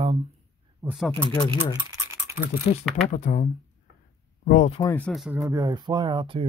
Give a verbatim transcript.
um, with something good here. You have to pitch the Pepitone. Roll twenty-six is going to be a fly out to